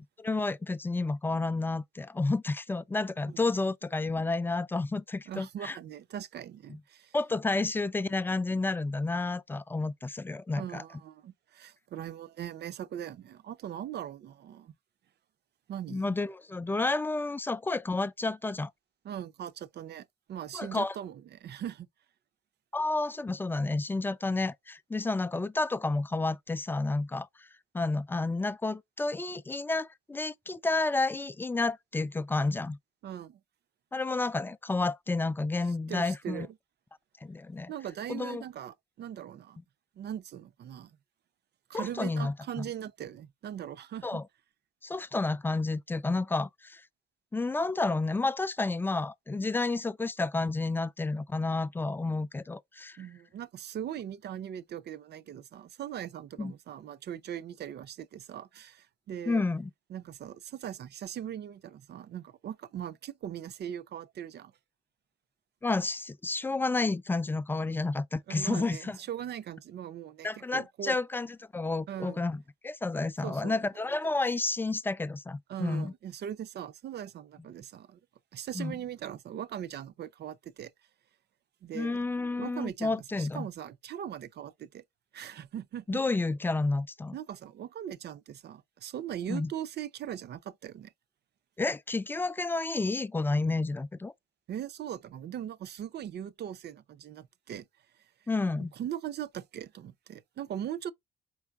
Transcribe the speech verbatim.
それは別に今変わらんなって思ったけど、なんとかどうぞとか言わないなとは思ったけど、あ、まあね、確かにね。もっと大衆的な感じになるんだなとは思った、それを。なんか、うん。ドラえもんね、名作だよね。あとなんだろうな。まあ何でもさ、ドラえもんさ、声変わっちゃったじゃん。うん、変わっちゃったね。まあ死んじゃっ声変わったもんね。ああ、そういえばそうだね。死んじゃったね。でさ、なんか歌とかも変わってさ、なんか、あの、あんなこといいな、できたらいいなっていう曲あんじゃん。うん。あれもなんかね、変わってなんか現知ってる知代風にってる。なってんだよね。なんかだいぶ、な子供、んか、なんだろうな。なんつうのかな。ソフトにな軽めなったかな。感じになったよね。なんだろう。そう。ソフトな感じっていうか、なんか、なんだろうね。まあ確かにまあ、時代に即した感じになってるのかなとは思うけど。うん、なんかすごい見たアニメってわけでもないけどさ、サザエさんとかもさ、まあちょいちょい見たりはしててさ、で、うん。なんかさ、サザエさん久しぶりに見たらさ、なんかわか、まあ結構みんな声優変わってるじゃん。まあ、ししょうがない感じの変わりじゃなかったっけ、うん、まあね、サザエさん。しょうがない感じ。まあもうね、なく結構こなっちゃう感じとかが多う、う多くなかっん、たっけ、サザエさんは。なんかそうそドラえもんは一新したけどさ。う。ううん。ん。いや、それでさ、サザエさんの中でさ、久しぶりに見たらさ、ワカメちゃんの声変わってて、うで、ワカん。うーん、変わメちゃんがさ、ってんだ。しかもさ、キャラまで変わってて、どういうキャラになってたの？なんかさ、ワカメちゃんってさ、そんな優うん。等生キャラじゃなかったよね。え、聞き分けのいい、いい子なイメージだけど。えーそうだったかな。でもなんかすごい優等生な感じになってて、うん。こんな感じだったっけと思って。なんかもうちょっと